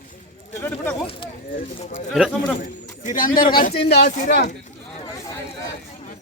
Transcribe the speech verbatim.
వచ్చిందా సిరా